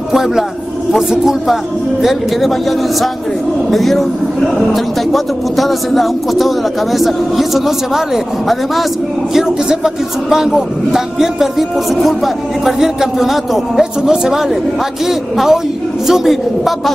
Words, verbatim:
Puebla, por su culpa, de él quedé bañado en sangre. Me dieron treinta y cuatro putadas en la, un costado de la cabeza y eso no se vale. Además, quiero que sepa que en Zumpango también perdí por su culpa y perdí el campeonato. Eso no se vale. Aquí, a hoy, Zumbi va a pagar.